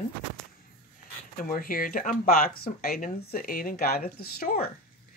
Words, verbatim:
And we're here to unbox some items that Aiden got at the store.